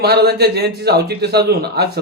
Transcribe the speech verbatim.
महाराजांच्या जयंतीचं औचित्य साधून आज